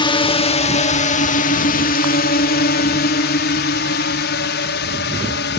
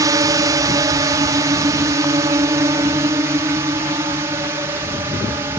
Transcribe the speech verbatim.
(no speech)